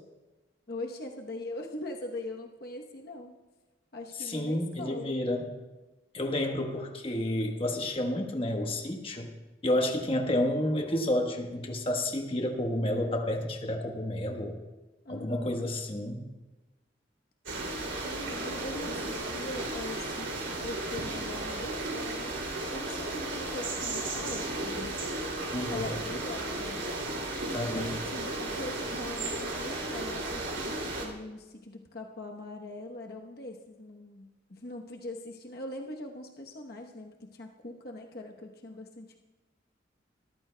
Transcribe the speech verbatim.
Oxe, essa daí eu, essa daí eu não conheci, não. Acho que vi na Sim, ele escola. vira. Eu lembro porque eu assistia muito, né, o Sítio, e eu acho que tem até um episódio em que o Saci vira cogumelo, ou tá perto de virar cogumelo, alguma Aham. coisa assim. É, eu assistia é, Sítio porque minha mãe, ela, como sempre me teve como parente, ela era Uhum. filhote, né? E aí a Aham. gente nunca teve como é, assistir. E o Sítio do Pica-Pau Amarelo era um desses. Não, não podia assistir, né? Eu lembro de alguns personagens, lembro que tinha a Cuca, né? Que era que eu tinha bastante.